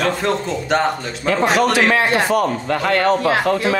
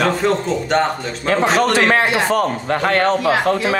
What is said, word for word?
Zoveel verkocht, dagelijks. Maar je hebt er grote merken ja. van. Daar ga je helpen. Ja, grote ja. merken.